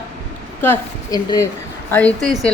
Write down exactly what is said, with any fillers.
உட்கார் என்று அழைத்து செல்